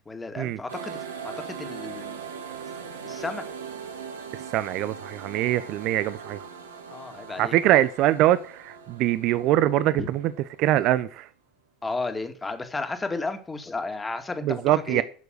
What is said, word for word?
ولا القلب؟ امم اعتقد اعتقد ال- السمع. السمع إجابة صحيحة، مية في المية إجابة صحيحة. اه عيب على عليك. فكرة السؤال دوت بي بيغر برضك، انت ممكن تفتكرها الأنف. اه لان بس على حسب الانف والس... يعني على حسب انت موضوعك بالظبط يعني. ايه.